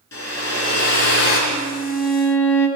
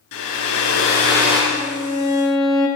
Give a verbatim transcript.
(no speech)